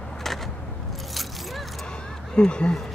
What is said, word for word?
Mm-hmm.